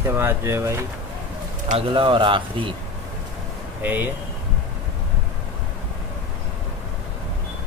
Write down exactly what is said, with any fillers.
इसके बाद जो है भाई अगला और आखिरी है ये